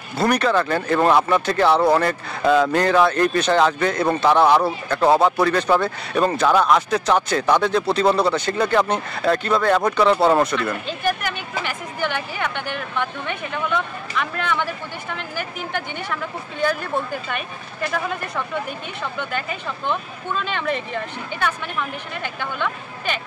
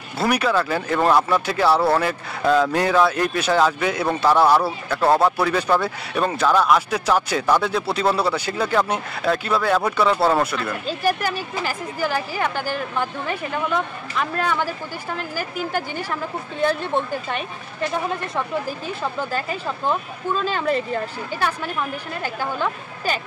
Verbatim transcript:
ভূমিকা রাখলেন এবং আপনার থেকে আরও অনেক মেয়েরা এই পেশায় আসবে এবং তারা আরও একটা অবাধ পরিবেশ পাবে এবং যারা আসতে চাচ্ছে তাদের যে প্রতিবন্ধকতা সেগুলোকে আপনি কিভাবে অ্যাভয়েড করার পরামর্শ দিবেন? এইটাতে আমি একটু মেসেজ দিয়ে রাখি আপনাদের মাধ্যমে, সেটা হলো আমরা আমাদের প্রতিষ্ঠানের তিনটা জিনিস আমরা খুব ক্লিয়ারলি বলতে চাই। সেটা হলো যে স্বপ্ন দেখি, স্বপ্ন দেখাই, স্বপ্ন পূরণে আমরা এগিয়ে আসি। এটা আসমানি ফাউন্ডেশনের একটা হলো ত্যাগ।